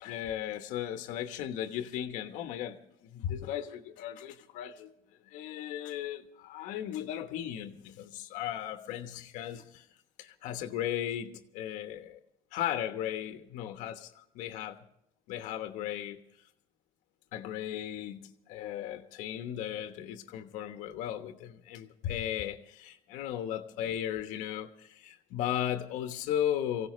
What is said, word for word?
uh, se- selection that you think, and oh my god, these guys are, are going to crash it. And I'm with that opinion because uh, France has has a great uh, had a great no has they have they have a great a great uh, team that is confirmed with well with M- Mbappe and all that players, you know, but also